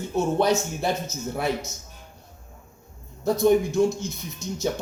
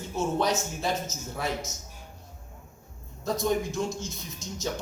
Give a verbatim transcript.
or wisely that which is right. That's why we don't eat fifteen chapati.